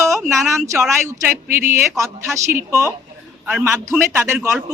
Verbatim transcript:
নানান চড়াই উতরাই পেরিয়ে কথা শিল্প আর মাধ্যমে তাদের গল্প